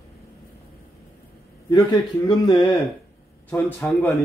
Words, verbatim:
이렇게 김금래 전 장관이